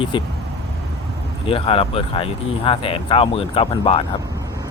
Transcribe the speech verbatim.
ยี่สิบทีนี้ราคาเราเปิดขายอยู่ที่ห้าแสนเก้าหมื่นเก้าพันบาทครับ